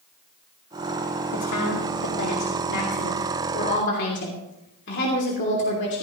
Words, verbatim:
The sound, the plans, the maxim were all behind him. Ahead was a goal toward which